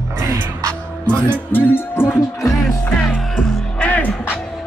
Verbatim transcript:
Money really broke the glass.